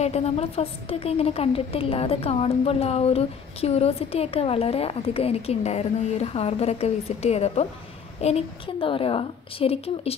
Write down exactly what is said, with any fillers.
ആയിട്ട് നമ്മൾ ഫസ്റ്റൊക്കെ ഇങ്ങനെ കണ്ടിട്ടില്ലാതെ കാണുമ്പോൾ ആ ഒരു ക്യൂരിയോസിറ്റിയൊക്കെ വളരെ അധികം എനിക്കുണ്ടായിരുന്നു ഈ ഒരു ഹാർബറൊക്കെ വിസിറ്റ് ചെയ്തപ്പം. എനിക്കെന്താ പറയുക, ശരിക്കും